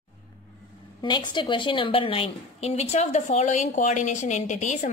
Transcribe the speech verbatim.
Next question number nine. In which of the following coordination entities